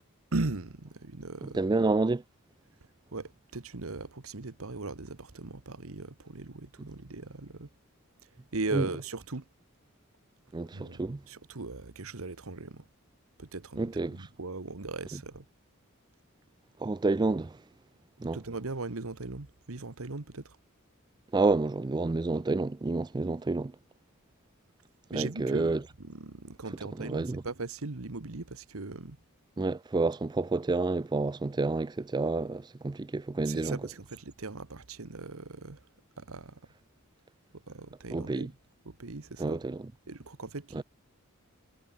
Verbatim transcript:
une, euh, T'aimes bien Normandie? ouais, peut-être une euh, à proximité de Paris, ou alors des appartements à Paris euh, pour les louer et tout dans l'idéal. euh. Et Hmm. euh, surtout, Donc, surtout. surtout euh, quelque chose à l'étranger, moi. Peut-être en Ok. Italie ou quoi, ou en Grèce. euh. En Thaïlande? Toi, Non. t'aimerais bien avoir une maison en Thaïlande? Vivre en Thaïlande, peut-être? Ah ouais, moi j'aurais une grande maison en Thaïlande, une immense maison en Thaïlande. Mais j'ai Avec vu que euh, hum, quand t'es tout en en... Thaïlande, c'est Vas-y. pas facile l'immobilier parce que Ouais, faut avoir son propre terrain et pour avoir son terrain, et cetera euh, C'est compliqué, faut connaître c'est des gens ça, quoi. parce qu'en fait les terrains appartiennent euh, à- au- aux Au Thaïlandais, pays. au pays, c'est Ouais, ça. au Thaïlande. Et je crois qu'en fait Ouais.